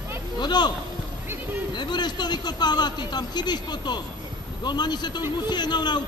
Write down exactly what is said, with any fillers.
Dodo, nebudeš to vykopávat ty, tam chybíš potom. Golmani se to už musí jednou naučit.